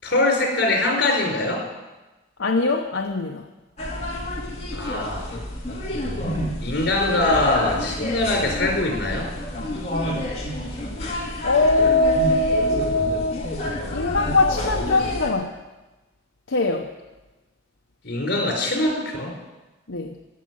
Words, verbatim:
털 색깔이 한 가지인가요? 아니요, 아닙니다. 인간과 친근하게 살고 있나요? 어... 인간과 친한 편인 것 같아요. 인간과 친한 편? 네.